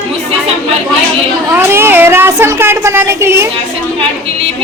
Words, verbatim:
मुझसे संपर्क कीजिए। और ये राशन कार्ड बनाने के लिए राशन कार्ड के लिए